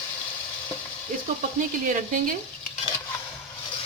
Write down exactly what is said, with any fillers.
इसको पकने के लिए रख देंगे।